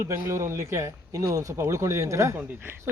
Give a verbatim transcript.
ಬೆಂಗಳೂರು ಅನ್ಲಿಕ್ಕೆ ಇನ್ನೂ ಒಂದು ಸ್ವಲ್ಪ ಉಳ್ಕೊಂಡಿದೆ ಅಂತೀರಾ?